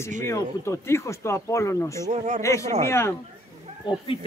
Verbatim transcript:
σημείο που το τείχος του Απόλλωνος έχει μια οπή